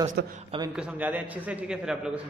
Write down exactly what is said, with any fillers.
दोस्तों अब इनको समझा दें अच्छे से, ठीक है, फिर आप लोगों को